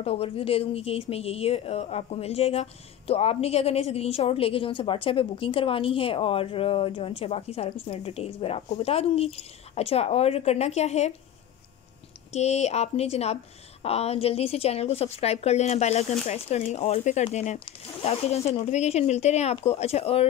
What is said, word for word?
Overview दे दूँगी कि इसमें ये ये आपको मिल जाएगा। तो आपने क्या करना है, स्क्रीनशॉट लेके जो उनसे व्हाट्सएप पे बुकिंग करवानी है और जो उनसे बाकी सारा कुछ मैं डिटेल्स वगैरह आपको बता दूँगी। अच्छा, और करना क्या है कि आपने जनाब आ, जल्दी से चैनल को सब्सक्राइब कर लेना, बेल आइकन प्रेस कर लें, ऑल पे कर देना है ताकि जो उनसे नोटिफिकेशन मिलते रहें आपको। अच्छा, और